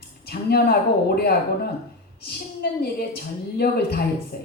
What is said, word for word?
작년하고 올해하고는 심는 일에 전력을 다했어요.